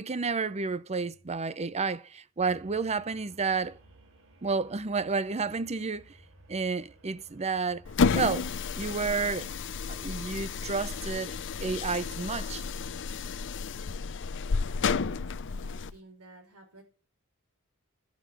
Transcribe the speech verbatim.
can never be replaced by A I. What will happen is that, well, what what happened to you? Uh, it's that, well, you were you trusted A I too much. Thing that happened